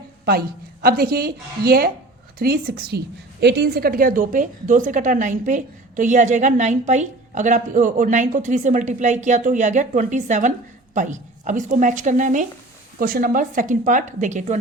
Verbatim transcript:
पाई। अब देखिए ये थ्री सिक्सटी, एटीन से कट गया दो पे, दो से कटा नाइन पे, तो ये आ जाएगा नाइन पाई। अगर आप और नाइन को थ्री से मल्टीप्लाई किया तो ये आ गया ट्वेंटी सेवन पाई। अब इसको मैच करना है हमें। क्वेश्चन नंबर सेकंड पार्ट देखिए,